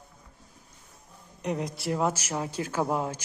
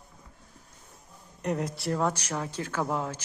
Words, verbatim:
Evet, Cevat Şakir Kabağaç.